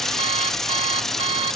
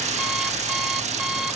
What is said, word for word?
(no speech)